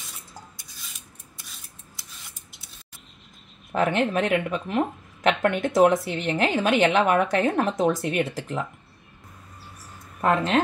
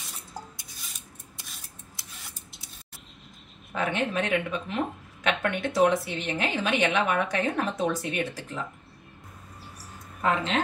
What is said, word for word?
பாருங்கள், இது மாதிரி ரெண்டு பக்கமும் கட் பண்ணிவிட்டு தோலை சீவியங்க. இது மாதிரி எல்லா வாழைக்காயும் நம்ம தோல் சீவி எடுத்துக்கலாம். பாருங்கள்,